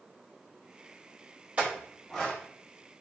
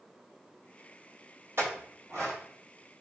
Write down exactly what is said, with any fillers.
(no speech)